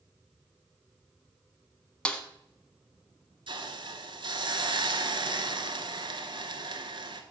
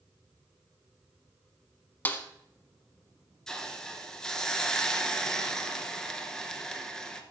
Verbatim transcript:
(no speech)